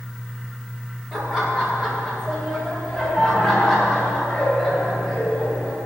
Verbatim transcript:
(no speech)